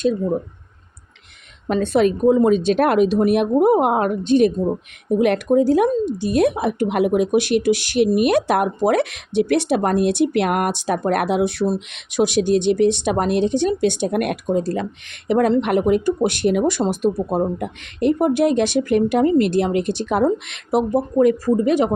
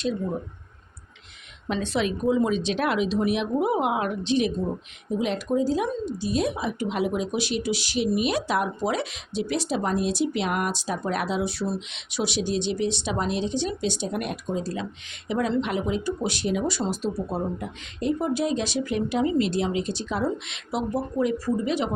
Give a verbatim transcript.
গুঁড়ো মানে সরি গোলমরিচ যেটা, আর ওই ধনিয়া গুঁড়ো আর জিরে গুঁড়ো এগুলো অ্যাড করে দিলাম। দিয়ে একটু ভালো করে কষিয়ে টষিয়ে নিয়ে তারপরে যে পেস্টটা বানিয়েছি পেঁয়াজ তারপরে আদা রসুন সর্ষে দিয়ে যে পেস্টটা বানিয়ে রেখেছিলাম পেস্টটা এখানে অ্যাড করে দিলাম। এবার আমি ভালো করে একটু কষিয়ে নেব সমস্ত উপকরণটা। এই পর্যায়ে গ্যাসের ফ্লেমটা আমি মিডিয়াম রেখেছি, কারণ টকবক করে ফুটবে যখন